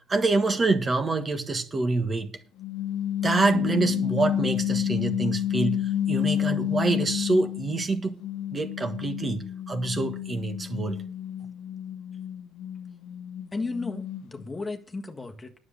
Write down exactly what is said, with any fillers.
And the emotional drama gives the story weight. That blend is what makes the Stranger Things feel unique and why it is so easy to get completely absorbed in its world. And you know, the more I think about it,